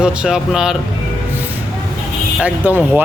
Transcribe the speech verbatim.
হচ্ছে আপনার একদম